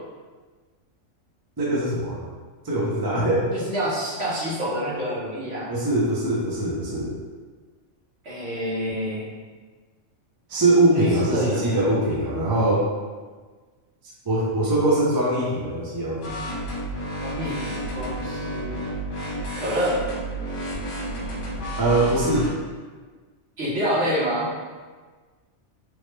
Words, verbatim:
那个是什么？这个不知道。就是要要洗手的那个努力啊。不是不是不是不是。诶，是物品啊，是实际的物品啊。然后我我说过是装衣服的东西哦。装衣服东西。可乐。呃，不是。饮料类吗？